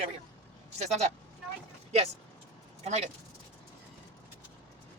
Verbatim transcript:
Over here. She says thumbs up. No, I do. Yes. Come right in.